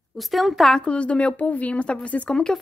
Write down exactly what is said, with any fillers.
os tentáculos do meu polvinho, mostrar pra vocês como que eu